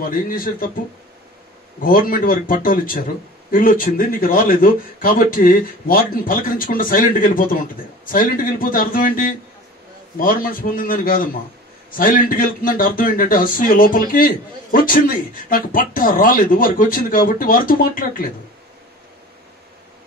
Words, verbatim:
వాళ్ళు ఏం చేశారు తప్పు? గవర్నమెంట్ వారికి పట్టాలు ఇచ్చారు, ఇల్లు వచ్చింది, నీకు రాలేదు కాబట్టి వాటిని పలకరించకుండా సైలెంట్గా వెళ్ళిపోతూ ఉంటుంది. సైలెంట్గా వెళ్ళిపోతే అర్థం ఏంటి? మారు మనసు పొందిందని కాదమ్మా. సైలెంట్గా వెళ్తుందంటే అర్థం ఏంటంటే అసూయ లోపలికి వచ్చింది, నాకు పట్టా రాలేదు, వారికి వచ్చింది కాబట్టి వారితో మాట్లాడట్లేదు.